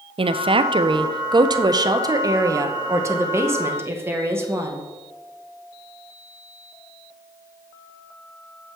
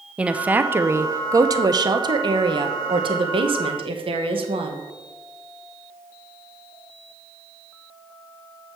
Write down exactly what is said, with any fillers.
In a factory, go to a shelter area or to the basement if there is one.